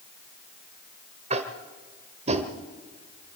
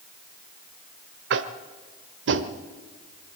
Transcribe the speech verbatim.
(no speech)